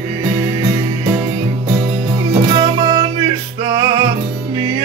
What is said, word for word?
(no speech)